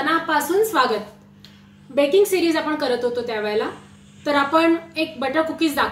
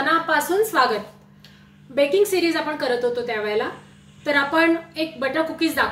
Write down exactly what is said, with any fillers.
मनापासून स्वागत। Baking series आपण करत होतो त्यावेळेला तर आपण एक बटर कुकीज दाखवतो।